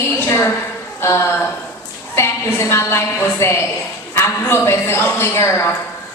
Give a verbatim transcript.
Major uh, factors in my life was that I grew up as the only girl.